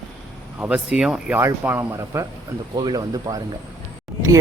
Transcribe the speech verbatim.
அவசியம் யாழ்ப்பாணம் வரப்போ அந்த கோவிலை வந்து பாருங்கள்.